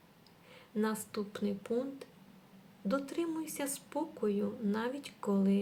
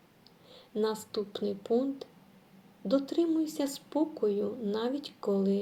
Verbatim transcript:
Наступний пункт. Дотримуйся спокою, навіть коли